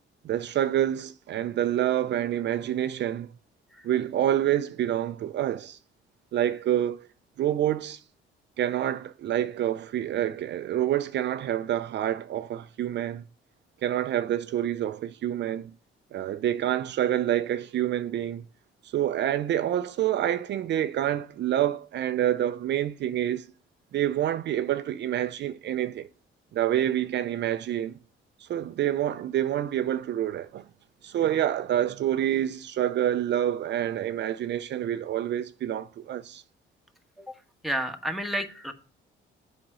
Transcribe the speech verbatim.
The struggles and the love and imagination will always belong to us. Like uh, robots cannot like uh, fe- uh, ca- robots cannot have the heart of a human, cannot have the stories of a human. Uh, they can't struggle like a human being. So and they also, I think, they can't love. And uh, the main thing is they won't be able to imagine anything the way we can imagine. So they won't they won't be able to do that. So yeah, the stories, struggle, love, and imagination will always belong to us. Yeah, I mean, like